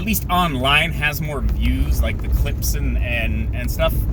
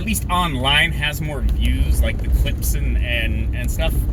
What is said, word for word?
at least online, has more views, like the clips and, and, and stuff.